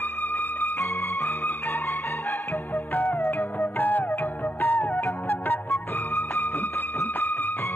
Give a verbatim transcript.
(no speech)